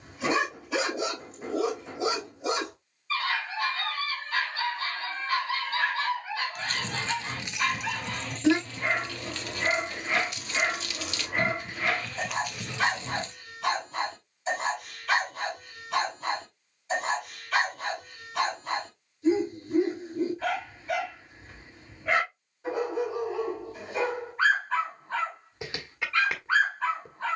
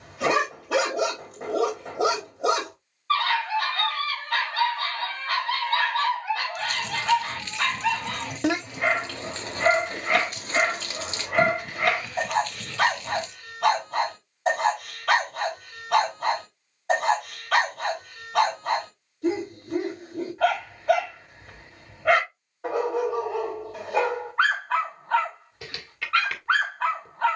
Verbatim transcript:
(no speech)